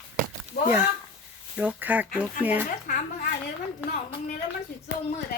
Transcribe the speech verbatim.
อย่าดกคักดกเนี่ยถามบางอะไรมันหนองบางเนี่ยแล้วมันสิส่งมือ